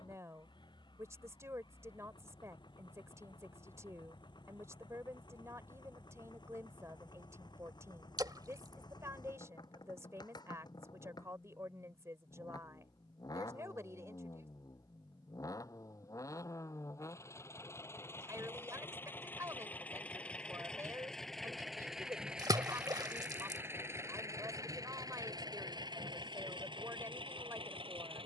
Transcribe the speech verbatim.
No, which the Stuarts did not suspect in sixteen sixty-two, and which the Bourbons did not even obtain a glimpse of in eighteen fourteen. This is the foundation of those famous acts which are called the Ordinances of July. There's nobody to introduce. Entirely unexpected element is entered into our affairs, and it happens to be opportunity. I'm blessed in all my experience I ever sailed aboard anything like it before.